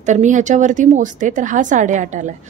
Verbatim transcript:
तर मी ह्याच्यावरती मोजते तर हा साडेआठ आलाय.